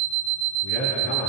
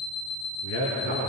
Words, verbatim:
Yeah, come on.